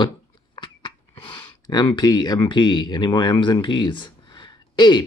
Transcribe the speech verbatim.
M P, M P. Any more M's and P's? A.